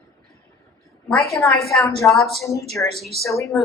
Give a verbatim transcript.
Mike and I found jobs in New Jersey, so we moved.